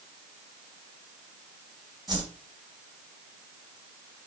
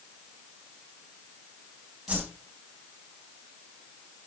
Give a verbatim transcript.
(no speech)